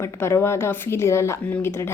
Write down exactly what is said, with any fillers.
but ಬರುವಾಗ feel ಇರಲ್ಲ ನಮಗೆ ಈ ಥರ